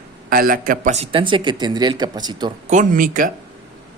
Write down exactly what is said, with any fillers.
a la capacitancia que tendría el capacitor con mica,